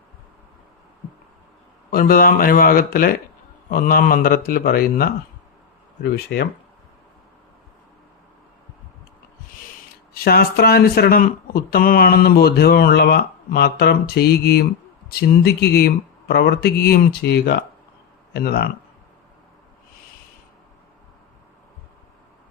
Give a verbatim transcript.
ഒൻപതാം അനുഭാഗത്തിലെ ഒന്നാം മന്ത്രത്തിൽ പറയുന്ന ഒരു വിഷയം, ശാസ്ത്രാനുസരണം ഉത്തമമാണെന്ന് ബോധ്യമുള്ളവ മാത്രം ചെയ്യുകയും ചിന്തിക്കുകയും പ്രവർത്തിക്കുകയും ചെയ്യുക എന്നതാണ്.